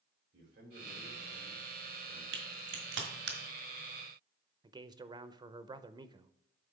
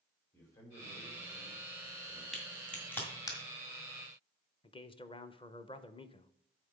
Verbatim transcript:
I gazed around for her brother, Miko.